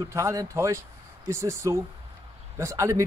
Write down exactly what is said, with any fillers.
Total enttäuscht ist es so, dass alle mit